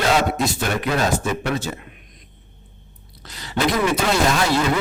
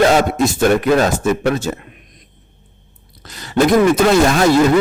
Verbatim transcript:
आप इस तरह के रास्ते पर जाएं। लेकिन मित्रों, यहां यह